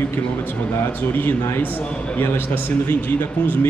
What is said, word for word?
mil quilômetros rodados, originais, e ela está sendo vendida com os mesmos